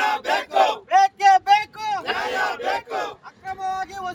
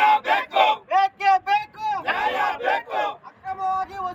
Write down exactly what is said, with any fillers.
ಬೇಕು.